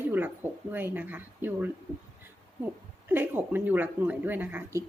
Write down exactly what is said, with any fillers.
อยู่หลักหกด้วยนะคะอยู่เลขหกมันอยู่หลักหน่วยด้วยนะคะอีก